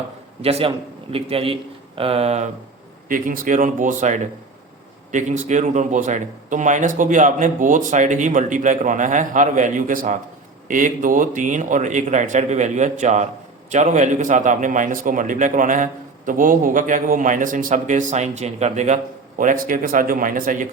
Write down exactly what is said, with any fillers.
जैसे हम लिखते हैं जी taking square on both side, taking square root on both side, तो माइनस को भी आपने बोथ साइड ही मल्टीप्लाई करवाना है हर वैल्यू के साथ। एक दो तीन और एक राइट साइड पे वैल्यू है चार, चारों वैल्यू के साथ आपने माइनस को मल्टीप्लाई करवाना है। तो वो होगा क्या कि वो माइनस इन सब के साइन चेंज कर देगा और एक्स स्क्वायर के साथ जो माइनस है ये